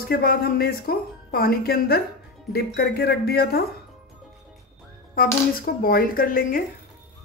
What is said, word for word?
उसके बाद हमने इसको पानी के अंदर डिप करके रख दिया था। अब हम इसको बॉईल कर लेंगे।